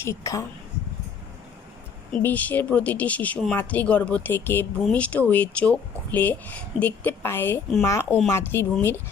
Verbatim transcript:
শিক্ষা। বিশ্বের প্রতিটি শিশু মাতৃগর্ভ থেকে ভূমিষ্ঠ হয়ে চোখ খুলে দেখতে পায় মা ও মাতৃভূমির